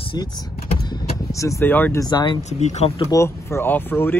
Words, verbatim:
seats, since they are designed to be comfortable for off-roading.